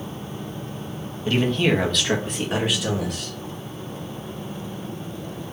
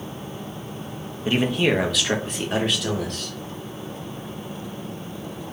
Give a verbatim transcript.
But even here I was struck with the utter stillness.